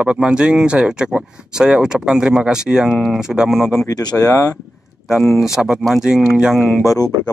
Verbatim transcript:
Sahabat mancing, saya ucap, saya ucapkan terima kasih yang sudah menonton video saya, dan sahabat mancing yang baru bergabung